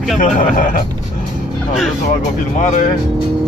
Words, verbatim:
Am dus să fac o filmare.